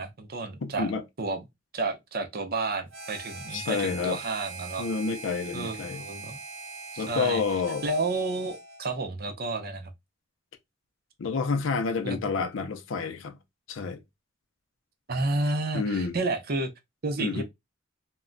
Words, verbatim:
คุณต้นจากมาตัวจากจากตัวบ้านไปถึงไปใช่ถึงครับตัวห้างอะเอเนาะอไม่ไกลเลเอยไม่ไกลอแล้วใช่ก็แล้วครับผมแล้วก็อะไรนะครับแล้วก็ข้างๆก็จะเป็นแล้วตลาดนัดรถไฟครับใช่อ่าอืมนี่แหละคือคือสิ่งที่